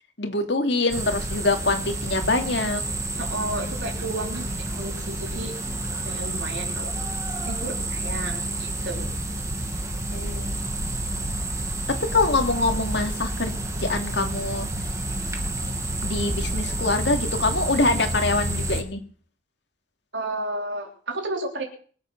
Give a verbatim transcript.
Dibutuhin, terus juga kuantitinya banyak. Heeh, itu kayak peluang ekonomi sih, jadi ya lumayan kalau libur lumayan gitu. Mmm. Tapi kalau ngomong-ngomong masa kerjaan kamu di bisnis keluarga gitu, kamu udah ada karyawan juga ini? Eee, aku termasuk free